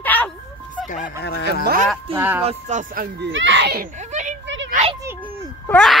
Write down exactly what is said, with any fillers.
Sekarang mati masas anggil. Nein, über den vergewaltigen.